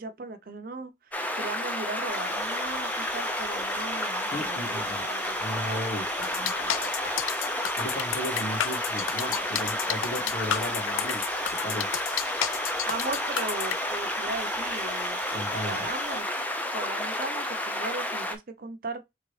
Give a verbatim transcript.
ya por la casa, no, que van a ir a robar, no, ¿qué tal? Sí, sí, sí, sí. No me gusta. Yo tampoco que me gusta, no, pero tampoco es que de verdad no me gusta, ¿te parece? Vamos, pero, pero, claro, sí, Entiendo. pero, pero, pero, pero, pero, pero, pero, pero, pero, pero, pero, pero, pero, pero, pero, pero, pero, pero, contar